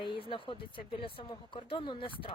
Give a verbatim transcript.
І знаходиться біля самого кордону, не страшно.